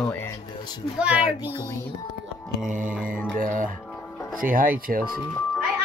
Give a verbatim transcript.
And uh, this is Barbie Queen. And uh, say hi, Chelsea.